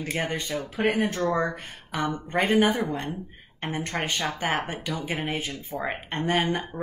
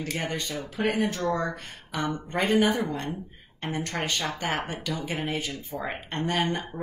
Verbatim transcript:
together. So put it in a drawer, um, write another one, and then try to shop that, but don't get an agent for it. And then